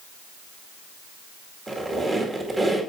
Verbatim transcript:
(no speech)